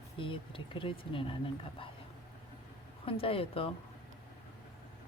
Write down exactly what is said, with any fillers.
얘들이 그러지는 않은가 봐요. 혼자여도